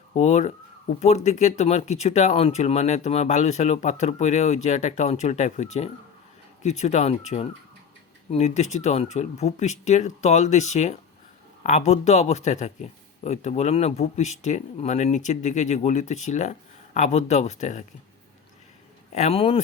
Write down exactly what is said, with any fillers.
ওর উপর দিকে তোমার কিছুটা অঞ্চল মানে তোমার বালু সালু পাথর পড়ে ওই জায়গাটা একটা অঞ্চল টাইপ হচ্ছে, কিছুটা অঞ্চল নির্দিষ্ট অঞ্চল ভূপৃষ্ঠের তলদেশে আবদ্ধ অবস্থায় থাকে। ওই তো বললাম না, ভূপৃষ্ঠের মানে নিচের দিকে যে গলিত শিলা আবদ্ধ অবস্থায় থাকে। এমন